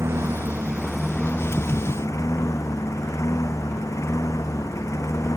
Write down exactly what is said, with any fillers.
(no speech)